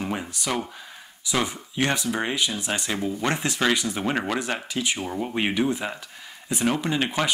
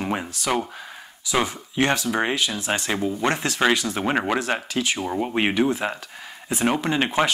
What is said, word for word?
wins. So, so if you have some variations, and I say, well, what if this variation is the winner? What does that teach you, or what will you do with that? It's an open-ended question.